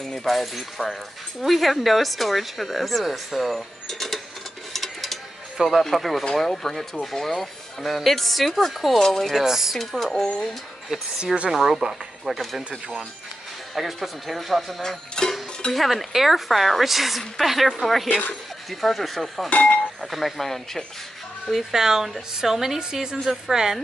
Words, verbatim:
me buy a deep fryer. We have no storage for this. Look at this though. Fill that puppy with oil, bring it to a boil, and then... It's super cool, like yeah. It's super old. It's Sears and Roebuck, like a vintage one. I can just put some tater tots in there. We have an air fryer, which is better for you. Deep fryers are so fun. I can make my own chips. We found so many seasons of Friends.